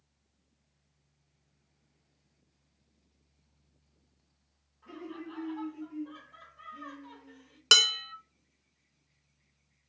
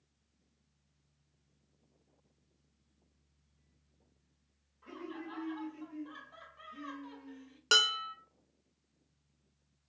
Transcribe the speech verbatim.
(no speech)